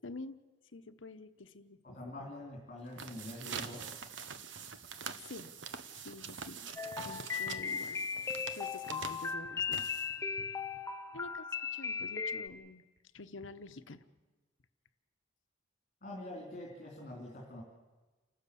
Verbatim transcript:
También, sí, se puede decir que sí. O sea, más bien en español que en inglés. Sí, sí, sí, sí. Este, igual, todos estos cantantes nuevos, ¿no? Bueno, acá se escuchan pues mucho regional mexicano. Ah, mira, ¿y qué, qué son artistas con